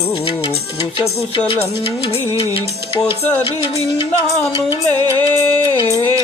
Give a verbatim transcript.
గుసగుసలన్నీ పొసరి విన్నానులే.